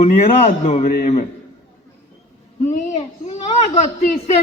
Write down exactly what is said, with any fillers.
Не одно время. Ні, много ти